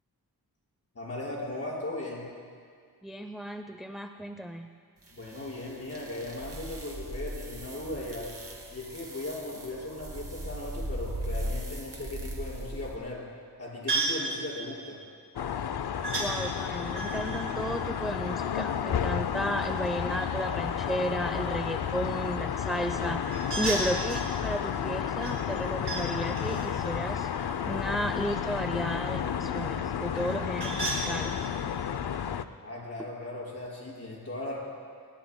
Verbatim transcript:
Amalia, ¿cómo vas? ¿Todo bien? Bien, Juan, ¿tú qué más? Cuéntame. Bueno, bien, mira, acá llamándote porque oye, tenía una duda ya. Y es que voy a, voy a hacer una fiesta esta noche, pero realmente no sé qué tipo de música poner. ¿A ti qué tipo de música te gusta? Wow, Juan, a mí me encantan todo tipo de música. Me encanta el vallenato, la ranchera, el reggaetón, la salsa. Y yo creo que para tu fiesta te recomendaría que hicieras una lista variada de canciones de todos los géneros musicales. Ah, claro, claro, o sea, sí, tienes toda la razón.